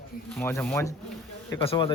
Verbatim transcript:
મોજ મોજ એ કશો